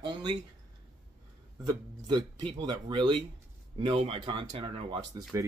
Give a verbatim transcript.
only the the people that really know my content are going to watch this video.